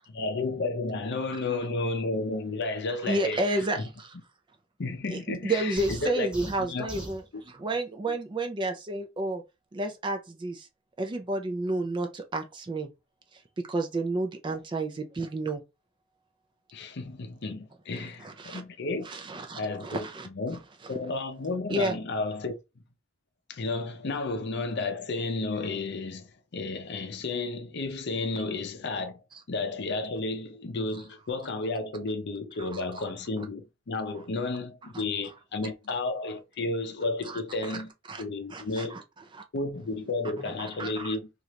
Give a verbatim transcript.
Uh, this person, no, no, no, no, no. It's just like yeah, exactly. There is a saying in the house. Don't even when when when they are saying, "Oh, let's ask this," everybody know not to ask me because they know the answer is a big no. Okay, that's good to know. So, um, moving Yeah. on, I'll say, you know, now we've known that saying no is, uh, and saying if saying no is hard, that we actually do. What can we actually do to overcome saying no? Now we've known the, I mean, how it feels, what people tend to, you know, put before they can actually give